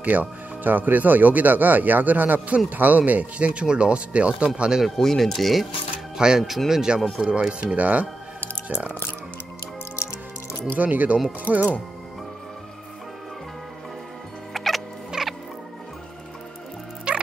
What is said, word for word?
게요. 자, 그래서 여기다가 약을 하나 푼 다음에 기생충을 넣었을 때 어떤 반응을 보이는지, 과연 죽는지 한번 보도록 하겠습니다. 자, 우선 이게 너무 커요.